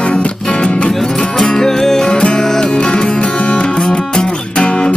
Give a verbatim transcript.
(no speech)